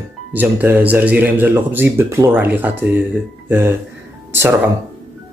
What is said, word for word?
زم تزرزيرهم زلقوا بزي ببلورال لقات تسرعهم